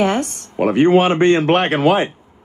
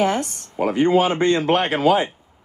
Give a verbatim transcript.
Yes? Well, if you want to be in black and white,